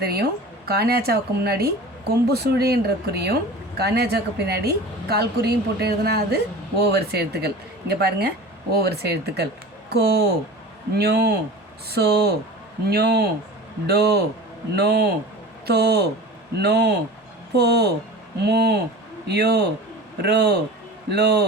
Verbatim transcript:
தெரியும். கான்யாச்சாவுக்கு முன்னாடி கொம்பு சுழின்ற குறியும் கான்யாச்சாவுக்கு பின்னாடி கால் குறியும் போட்டு எழுதுனா அது ஓ வரிசை எழுத்துக்கள். இங்கே பாருங்கள், ஓ வரிசை எழுத்துக்கள். கோ, ஞோ, சோ, ஞோ, டோ, நோ, தோ, நோ, போ, மோ, யோ, ரோ, லோ.